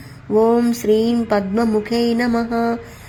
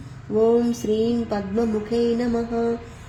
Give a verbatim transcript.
ఓం శ్రీం పద్మముఖై నమః.